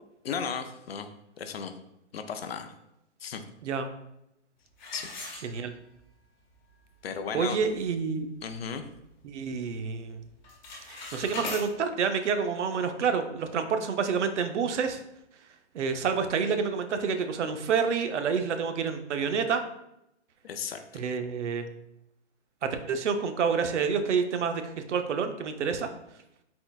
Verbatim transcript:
No, no, no, eso no, no pasa nada. Ya, Sí. genial. Pero bueno, Oye, y, ujú. y no sé qué más preguntarte, ya me queda como más o menos claro. Los transportes son básicamente en buses, eh, salvo esta isla que me comentaste que hay que cruzar en un ferry, a la isla tengo que ir en avioneta. Exacto. Eh, Atención con Cabo Gracia de Dios, que hay temas de Cristóbal Colón que me interesa.